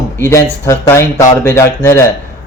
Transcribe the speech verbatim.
իրենց թղթային տարբերակները